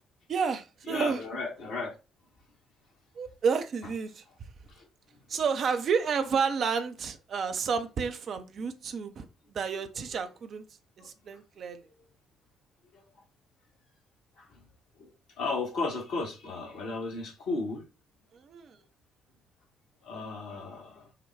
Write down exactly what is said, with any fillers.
Yeah, Yeah, so you're right. You're right. that is it. So, have you ever learned uh, something from YouTube that your teacher couldn't explain clearly? Oh, of course, of course. Uh, when I was in school, Mm, uh,